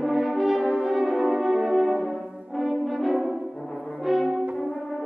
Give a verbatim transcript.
(no speech)